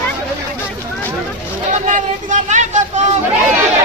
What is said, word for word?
రెడ్డి గారి నాయకత్వం